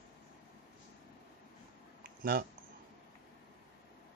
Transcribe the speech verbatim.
な